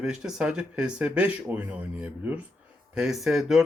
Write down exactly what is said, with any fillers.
beşte sadece P S beş oyunu oynayabiliyoruz. P S dört